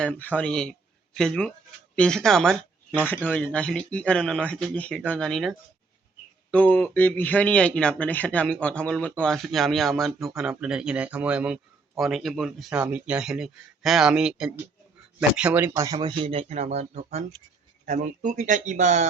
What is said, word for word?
Sorry Facebook পেজটা আমার নষ্ট হয়ে যেত, আসলে কী কারণে নষ্ট হয়েছে সেটাও জানি না। তো এই বিষয় নিয়ে কিনা আপনাদের সাথে আমি কথা বলবো। তো আজকে আমি আমার দোকান আপনাদেরকে দেখাবো এবং অনেকে বলতেছে আমি কি আসলে হ্যাঁ আমি ব্যবসা করি, পাশাপাশি দেখেন আমার দোকান এবং টুকিটাকি বা